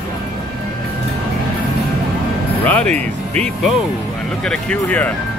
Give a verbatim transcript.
Roddy's Beef Bow, and look at the queue here.